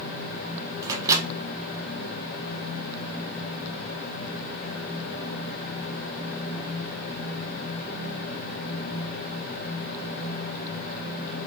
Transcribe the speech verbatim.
(no speech)